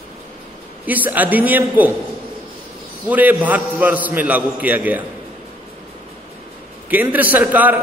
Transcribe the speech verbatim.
इस अधिनियम को पूरे भारतवर्ष में लागू किया गया। केंद्र सरकार